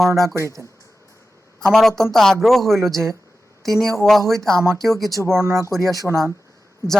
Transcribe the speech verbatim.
বর্ণনা করিতেন। আমার অত্যন্ত আগ্রহ হইল যে তিনি উহা হইতে আমাকেও কিছু বর্ণনা করিয়া শোনান, যা